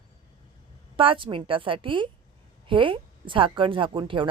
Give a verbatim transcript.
पाच मिनिटासाठी हे झाकण झाकून ठेवणार.